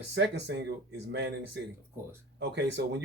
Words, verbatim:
The second single is Man in the City. Of course. Okay, so when you